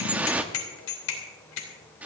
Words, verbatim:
(no speech)